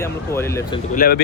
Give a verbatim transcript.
നമ്മൾ പോലെ left side